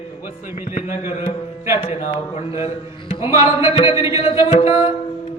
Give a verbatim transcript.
वसविले नगर त्याचे नाव पंढर. महाराज नदीने तिने गेलं जमत का?